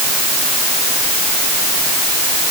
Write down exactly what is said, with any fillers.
(no speech)